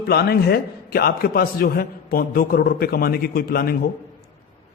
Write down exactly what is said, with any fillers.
Planning है कि आपके पास जो है दो करोड़ रुपए कमाने की कोई प्लानिंग हो?